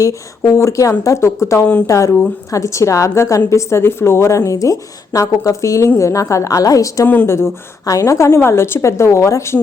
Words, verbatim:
ఊరికే అంతా తొక్కుతూ ఉంటారు, అది చిరాగ్గా కనిపిస్తుంది ఫ్లోర్ అనేది నాకు ఒక ఫీలింగ్. నాకు అది అలా ఇష్టం ఉండదు. అయినా కానీ వాళ్ళు వచ్చి పెద్ద ఓవర్ యాక్షన్